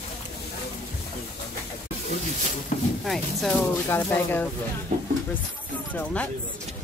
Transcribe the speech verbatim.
All right, so we got a bag of Brazil nuts.